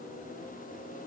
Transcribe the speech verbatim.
(no speech)